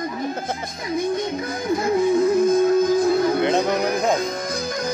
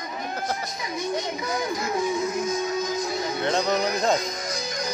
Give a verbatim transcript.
भेड़ा पाउनु नि सर